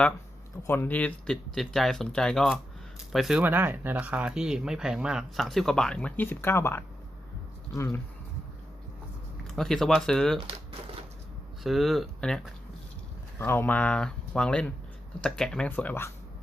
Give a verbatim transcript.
ทุกคนที่ติดติดใจสนใจก็ไปซื้อมาได้ในราคาที่ไม่แพงมากสามสิบกว่าบาทเองมั้ยยี่สิบเก้าบาทอืมก็คิดซะว่าซื้อซื้ออันเนี้ยเอามาวางเล่นแต่แกะแม่งสวยว่ะ